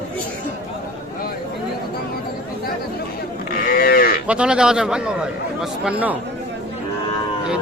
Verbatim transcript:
কত হলে দেওয়া যাবে ভাই? পঁচপান্ন।